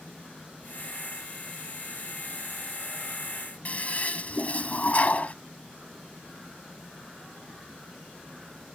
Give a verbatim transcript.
(no speech)